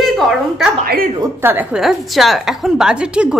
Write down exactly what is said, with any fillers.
গরমটা বাইরে রোদটা দেখো, যা এখন বাজে ঠিক